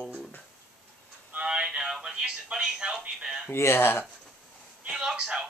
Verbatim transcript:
I know, but he's but he's healthy, Ben. Yeah. He looks healthy.